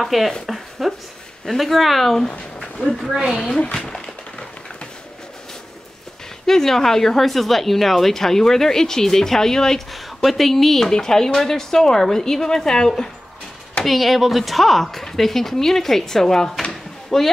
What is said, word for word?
Pocket, oops, in the ground with grain. You guys know how your horses let you know. They tell you where they're itchy. They tell you like what they need. They tell you where they're sore. With, even without being able to talk, they can communicate so well.